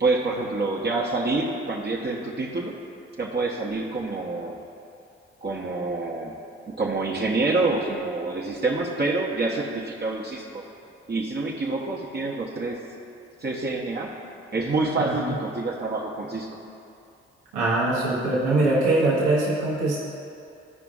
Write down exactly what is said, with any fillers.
puedes, por ejemplo, ya salir, cuando ya tienes tu título, ya puedes salir como, como, como ingeniero o, o de sistemas, pero ya certificado en Cisco. Y si no me equivoco, si tienes los tres C C N A, es muy fácil que consigas trabajo con Cisco. Ah, súper. No, mira que la otra vez sí contesté.